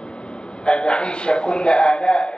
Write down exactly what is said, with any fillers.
أن نعيش كل آلاء